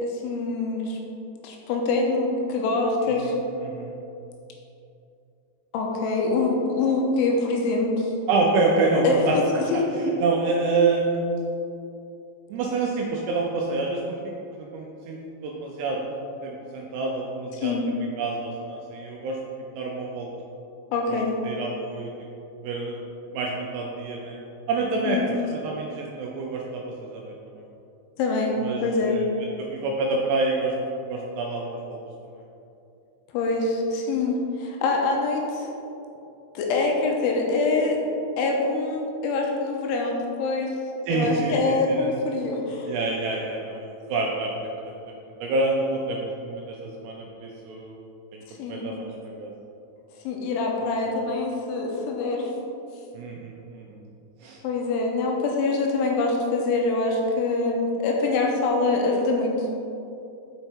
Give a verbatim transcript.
Assim, es espontâneo que gostas? Ok. O o quê, por exemplo? Ah, ok, ok, não, A passaste. física? Não, eh, hum, uma cena simples, se calhar me passei. Às vezes quando fico, por exemplo, quando sinto que estou demasiado tempo sentado ou demasiado Sim, tempo em casa ou cena assim, eu gosto tipo, de dar uma volta. ok. Gosto de sair à rua e tipo, ver mais quantidade de dia, né? À noite também é fixe, Exato. também está menos gente na rua, eu gosto de dar passeios à noite também. Também, Mas pois é. eh, eu vivo ao pé da praia e gosto, gosto de dar lá umas voltas também. Pois, sim. À à noite é, quer dizer, é é bom, eu acho que no verão, depois eu Sim, acho que sim, sim, é sim. no frio. Yeah, yeah, yeah, não. Claro, claro, temos tempo, temos tempo. Agora anda bom tempo, principalmente esta semana, por isso tenho que aproveitar Sim, mais por acaso. sim, ir à praia também se se der. Uhum, uhum. Pois é. Não, passeios eu também gosto de fazer, eu acho que apanhar sol a ajuda muito.